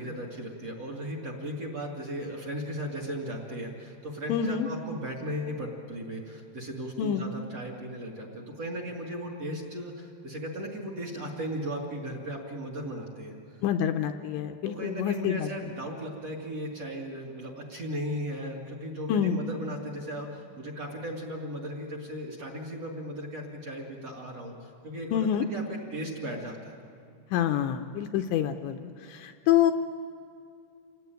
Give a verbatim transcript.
ज़्यादा अच्छी लगती है। और रही टपरी की बात, जैसे फ्रेंड्स के साथ जैसे हम जाते हैं, तो फ्रेंड्स हुँ, के साथ तो हुँ। आपको बैठना ही नहीं टपरी में। जैसे दोस्तों के साथ हुँ। आप चाय पीने लग जाते हैं, तो कहीं न कहीं मुझे वो टेस्ट, जिसे कहते हैं ना कि वो टेस्ट आता ही नहीं जो आपके घर पे आपकी मदर बनाती है। मदर बनाती है, तो कहीं बिल्कुल, न कहीं बहुत सही मुझे बात ऐसा है। डाउट लगता है कि ये चाय मतलब अच्छी नहीं है, क्योंकि जो मेरी हुँ, मदर बनाते हैं, जैसे अब मुझे काफ़ी टाइम से मैं अपनी मदर की, जब से स्टार्टिंग से मैं अपनी मदर के हाथ की चाय पीता आ रहा हूँ, क्योंकि एक हुँ, होता है ना हुँ। कि आपका एक टेस्ट बैठ जाता है। हाँ, बिल्कुल सही बात बोले हो। तो